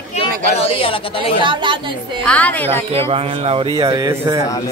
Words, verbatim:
Yo me quedo a la orilla, la Catalina. Ah, de la que van en la orilla de ese.